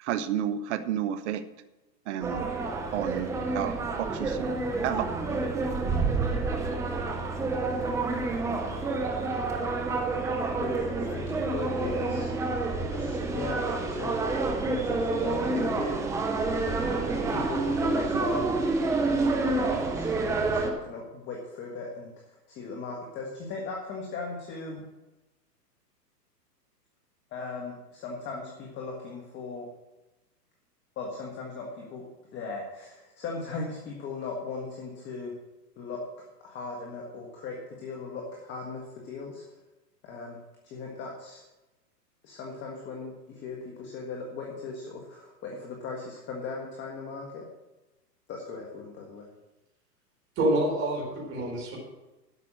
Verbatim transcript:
has no had no effect um, on our foxes ever. Wait for a bit and see what the market does. Do you think that comes down to um, sometimes people looking for, well, sometimes not people there, sometimes people not wanting to look hard enough or create the deal or look hard enough for deals? Um, do you think that's sometimes when you hear people say they're waiting to sort of waiting for the prices to come down, time the market? That's the way I feel, by the way. Don't know, I'll agree on this one.